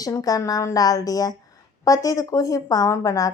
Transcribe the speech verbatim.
करना डाल दिया, पतित को ही पावन बना